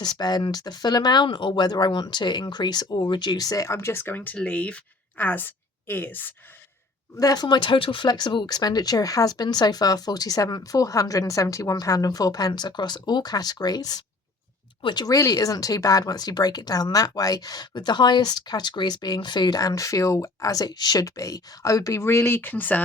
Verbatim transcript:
to spend the full amount or whether I want to increase or reduce it. I'm just going to leave as is. Therefore, my total flexible expenditure has been so far forty-seven, four hundred seventy-one pounds and four pence across all categories, which really isn't too bad once you break it down that way, with the highest categories being food and fuel, as it should be. I would be really concerned